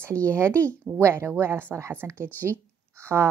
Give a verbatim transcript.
التحليه هذه واعره واعره صراحه كتجي